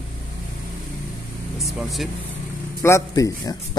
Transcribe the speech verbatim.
Responsif. Plat B ya.